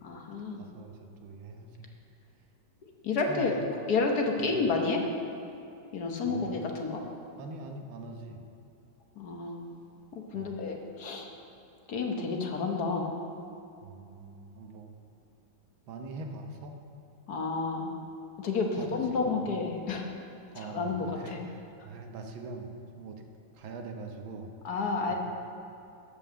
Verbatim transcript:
아. 가서 이제 또 해야지. 일할 때, 일할 때도 게임 많이 해? 이런 스무고개 같은 거? 아니, 아니, 안 하지. 아, 어, 근데 게임 되게 잘한다. 뭐, 많이 해봐서? 아, 되게 무덤덤하게 잘하는 것 같아. 아, 나 지금 좀 어디 가야 돼가지고. 아, 알,